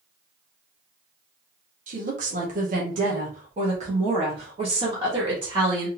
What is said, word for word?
She looks like the Vendetta or the Camorra or some other Italian